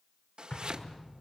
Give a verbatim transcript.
(no speech)